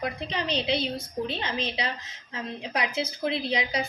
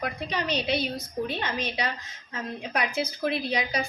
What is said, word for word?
পর থেকে আমি এটা ইউজ করি। আমি এটা পারচেস্ট করি রিয়ার কাছ